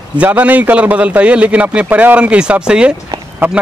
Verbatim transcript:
ज़्यादा नहीं कलर बदलता ये, लेकिन अपने पर्यावरण के हिसाब से ये अपना